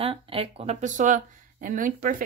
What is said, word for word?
tá? É quando a pessoa é muito perfeccionista.